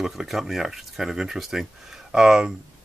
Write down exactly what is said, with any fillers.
Look at the company, actually, it's kind of interesting. Um,